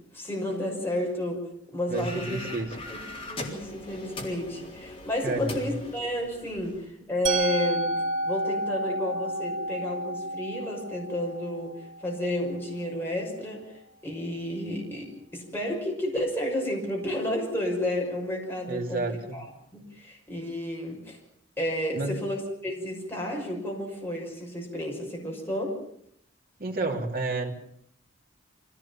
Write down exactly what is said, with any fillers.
se não der certo, umas vagas de emprego. Infelizmente. Mas é. enquanto isso, né, assim, é, vou tentando, igual você, pegar alguns freelas, tentando fazer um dinheiro extra e, e espero que, que dê certo, assim, para nós dois, né? É um mercado Exato. complicado. E é, Mas, você falou que você fez esse estágio, como foi, assim, sua experiência? Você gostou? Então, é,